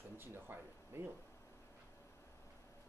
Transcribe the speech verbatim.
纯净的坏人，没有。